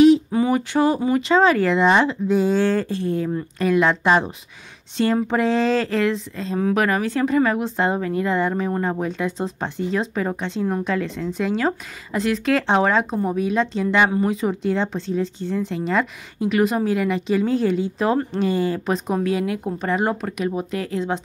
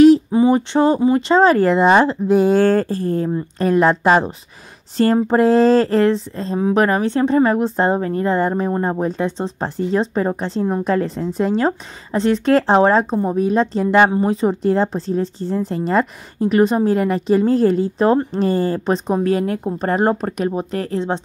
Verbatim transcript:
y mucho, mucha variedad de eh, enlatados. Siempre es, eh, bueno, a mí siempre me ha gustado venir a darme una vuelta a estos pasillos, pero casi nunca les enseño. Así es que ahora, como vi la tienda muy surtida, pues sí les quise enseñar. Incluso miren, aquí el Miguelito, eh, pues conviene comprarlo porque el bote es bastante